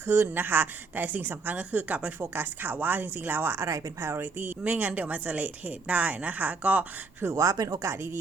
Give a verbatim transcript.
ขึ้นนะคะแต่สิ่งสำคัญก็คือกลับไปโฟกัสค่ะว่าจริงๆแล้วอะอะไรเป็น priority ไม่งั้นเดี๋ยวมันจะเละเทะได้นะคะก็ถือว่าเป็นโอกาสดี